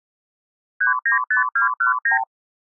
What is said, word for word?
(no speech)